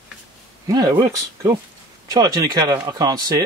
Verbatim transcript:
Yeah, it works. Cool. Charging the Cadda, I can't see it.